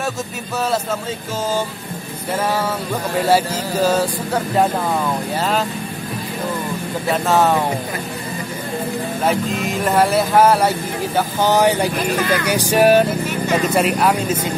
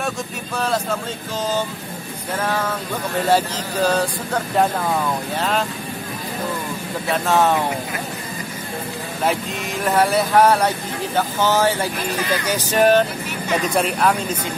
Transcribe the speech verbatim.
Halo good people, assalamualaikum. Sekarang gue kembali lagi ke Sunter Danau ya. Tuh, Sunter Danau. Lagi leha-leha, lagi indahoy, lagi vacation, lagi cari angin di sini.